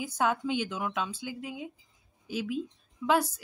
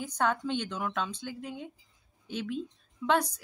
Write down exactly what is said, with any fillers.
साथ में ये दोनों टर्म्स लिख देंगे ए बी, बस